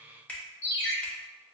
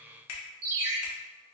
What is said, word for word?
(no speech)